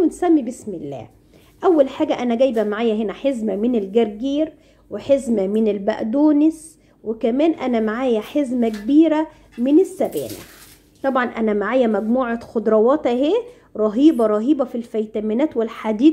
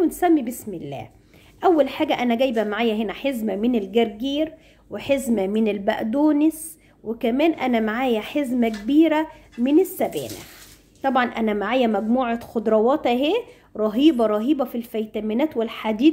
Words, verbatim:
ونسمي بسم الله. اول حاجه انا جايبه معايا هنا حزمه من الجرجير وحزمه من البقدونس، وكمان انا معايا حزمه كبيره من السبانخ. طبعا انا معايا مجموعه خضروات اهي رهيبه رهيبه في الفيتامينات والحديد